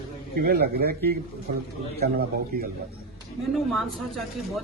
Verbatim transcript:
ਕਿਵੇਂ ਲੱਗ ਰਿਹਾ ਕਿ ਚਾਨਣਾ ਪਾਓ ਕੀ ਗੱਲ ਬਾਤ? ਮੈਨੂੰ ਮਾਨਸਾ ਚਾਚੀ ਬਹੁਤ